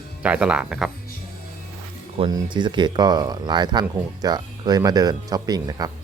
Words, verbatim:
จ่ายตลาดนะครับคนศรีสะเกษก็หลายท่านคงจะเคยมาเดินช้อปปิ้งนะครับ